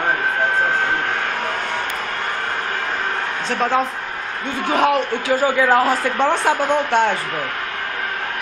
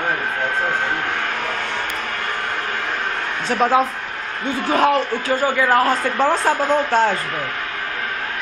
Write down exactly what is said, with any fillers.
Isso é pra dar um... O que eu joguei lá, o Raul tem que balançar pra voltar, velho.